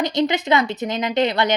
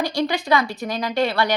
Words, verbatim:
కానీ ఇంట్రెస్ట్‌గా అనిపించింది. ఏంటంటే వాళ్ళు